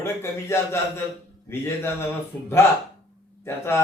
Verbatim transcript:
थोडं कमी जास्त झालं तर विजेता सुद्धा त्याचा